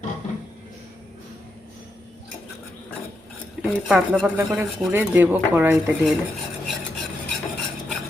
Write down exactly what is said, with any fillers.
এই পাতলা পাতলা করে গুঁড়ে দেবো কড়াইতে ঢেলে।